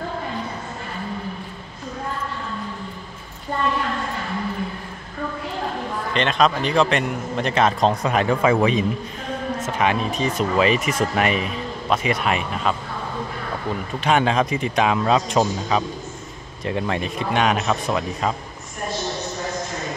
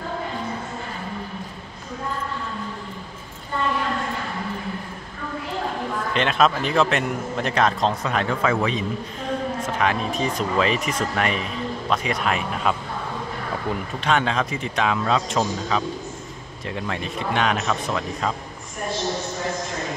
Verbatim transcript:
โอเคนะครับอันนี้ก็เป็นบรรยากาศของสถานีรถไฟหัวหินสถานีที่สวยที่สุดในประเทศไทยนะครับขอบคุณทุกท่านนะครับที่ติดตามรับชมนะครับเจอกันใหม่ในคลิปหน้านะครับสวัสดีครับ